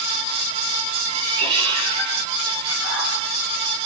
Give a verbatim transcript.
(no speech)